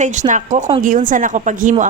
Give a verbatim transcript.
Stage na ako kung giunsan ako paghimo